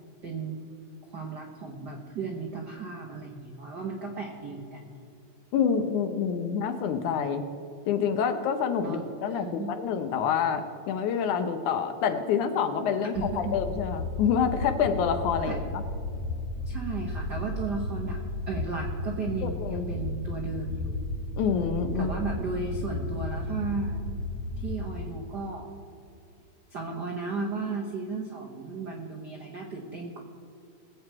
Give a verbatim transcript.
เป็นความรักของแบบเพื่อนมิตรภาพอะไรอย่างงี้น้อยว่ามันก็แปลกดีเหมือนกันอืมอืมอืมน่าสนใจ จริงๆก็ก็สนุกดีเนาะตั้งแต่ซีซั่นหนึ่งแต่ว่ายังไม่มีเวลาดูต่อ แต่ซีซั่นสองก็เป็นเรื่องคล้ายๆเดิมใช่ไหมคะว่าแค่เปลี่ยนตัวละครอะไรอย่างเงี้ยปะใช่ค่ะแต่ว่าตัวละครหลักเออหลักก็เป็นยังยังเป็นตัวเดิมอยู่อืมอืแต่มว่าแบบโดยส่วนตัวแล้วถ้าที่ออยดูก็สำหรับออยนะออยว่าซีซั่นสองมันดูมีอะไรน่าตื่นเต้นกว่า